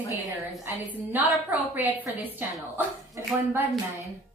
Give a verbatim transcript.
haters, and it's not appropriate for this channel. One bad nine.